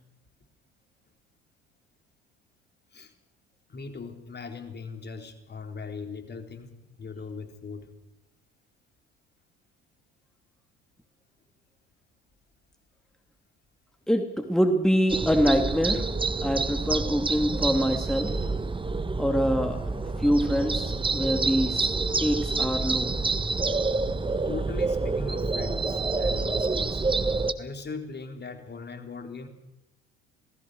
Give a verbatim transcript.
Me too. Imagine being judged on very little things you do with food. It would be a nightmare. I prefer cooking for myself or a few friends where the stakes are low. Totally, speaking of friends and low stakes. Are you still playing that online board game?